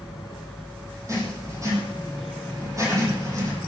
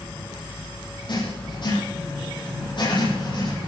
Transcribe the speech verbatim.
(no speech)